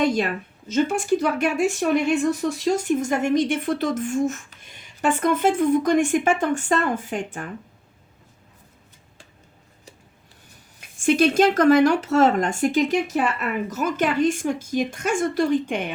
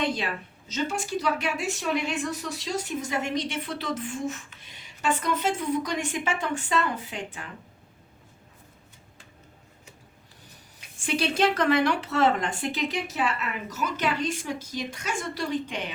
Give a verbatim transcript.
Je pense qu'il doit regarder sur les réseaux sociaux si vous avez mis des photos de vous. Parce qu'en fait, vous ne vous connaissez pas tant que ça, en fait. Hein. C'est quelqu'un comme un empereur, là. C'est quelqu'un qui a un grand charisme, qui est très autoritaire.